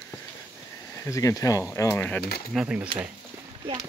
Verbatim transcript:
As you can tell, Eleanor had nothing to say. Yeah.